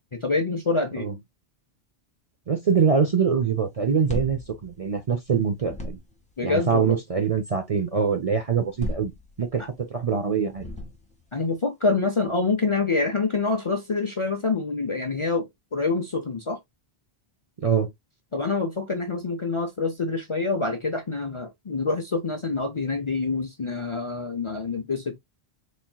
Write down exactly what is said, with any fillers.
هي طبيعي دي مشوار قد ايه؟ اه. راس سدر، لا راس سدر قريبة تقريبا زي زي السخنة، لأنها في نفس المنطقة تقريبا. يعني بجد ساعة والله. ونص تقريبا، ساعتين، اه اللي هي حاجة بسيطة قوي. ممكن حتى تروح بالعربية عادي. انا بفكر مثلا اه ممكن نعمل يعني احنا ممكن نقعد في راس سدر شويه مثلا ونبقى يعني هي قريبه من السخنه صح؟ اه. طب انا بفكر ان احنا مثلا ممكن نقعد في راس سدر شويه وبعد كده احنا نروح السخنه مثلا نقضي هناك دي يوز ن... ن- نتبسط.